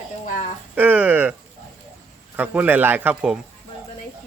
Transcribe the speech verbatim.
จังหวะเออขอบคุณหลายๆครับผม